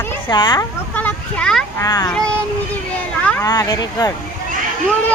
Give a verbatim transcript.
లక్ష ఒక లక్ష ఇరవై ఎనిమిది వేల వెరీ గుడ్.